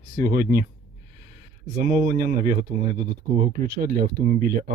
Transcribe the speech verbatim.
Сьогодні замовлення на виготовлення додаткового ключа для автомобіля